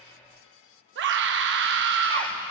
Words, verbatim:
(no speech)